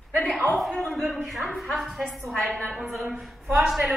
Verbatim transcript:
Wenn wir aufhören würden, krampfhaft festzuhalten an unseren Vorstellungen,